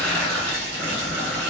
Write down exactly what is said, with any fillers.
(no speech)